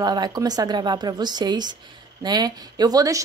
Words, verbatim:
ela vai começar a gravar pra vocês, né? Eu vou deixar